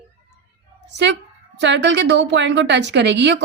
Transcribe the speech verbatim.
सिर्फ सर्कल के दो पॉइंट को टच करेगी। ये